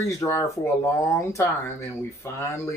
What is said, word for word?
freeze dryer for a long time, and we finally